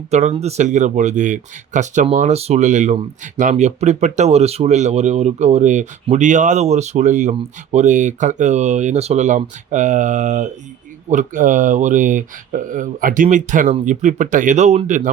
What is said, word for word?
தொடர்ந்து செல்கிற பொழுது கஷ்டமான சூழலிலும் நாம் எப்படிப்பட்ட ஒரு சூழலில் ஒரு ஒரு ஒரு முடியாத ஒரு சூழலிலும் ஒரு க என்ன சொல்லலாம் ஒரு ஒரு அடிமைத்தனம் இப்படிப்பட்ட ஏதோ உண்டு